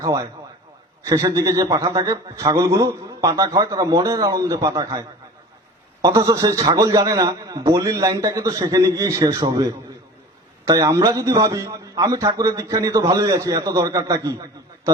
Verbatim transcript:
খাওয়ায়, শেষের দিকে যে পাঠা থাকে ছাগলগুলো পাতা খাওয়ায়, তারা মনের আনন্দে পাতা খায়। অথচ সেই ছাগল জানে না বলির লাইনটা কিন্তু সেখানে গিয়ে শেষ হবে। তাই আমরা যদি ভাবি আমি ঠাকুরের দীক্ষা নিয়ে তো ভালোই আছি, এত দরকারটা কি,